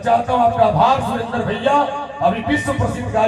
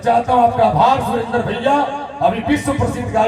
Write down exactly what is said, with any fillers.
चाहता हूं आपका आभार सुरेंद्र भैया, अभी विश्व प्रसिद्ध